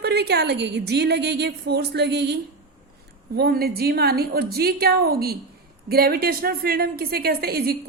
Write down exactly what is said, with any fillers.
पर भी क्या लगेगी, जी लगेगी, एक फोर्स लगेगी, वो हमने जी मानी। और जी क्या होगी, ग्रेविटेशनल फील्ड हम किसे कहते हैं, इज इक्वल